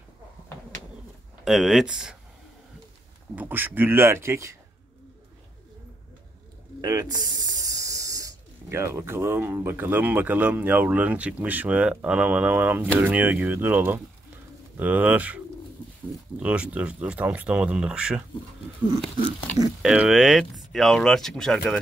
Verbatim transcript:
Evet. Bu kuş güllü erkek. Evet. Gel bakalım, bakalım, bakalım. Yavruların çıkmış mı? Anam anam anam görünüyor gibi. Dur oğlum. Dur. Dur, dur, dur. Tam tutamadım da kuşu. Evet. Yavrular çıkmış arkadaşlar.